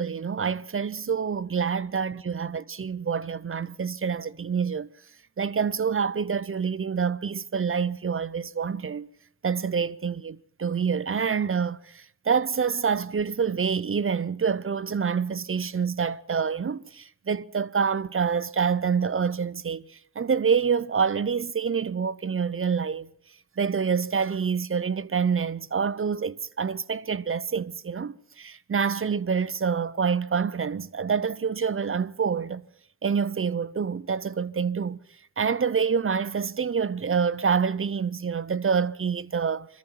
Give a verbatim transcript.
You know, I felt so glad that you have achieved what you have manifested as a teenager. Like, I'm so happy that you're leading the peaceful life you always wanted. That's a great thing you, to hear. And uh, that's a such beautiful way, even to approach the manifestations that, uh, you know, with the calm trust rather than the urgency. And the way you have already seen it work in your real life, whether your studies, your independence, or those ex- unexpected blessings, you know naturally builds a quiet confidence that the future will unfold in your favor too. That's a good thing too. And the way you're manifesting your uh, travel dreams, you know, the Turkey, the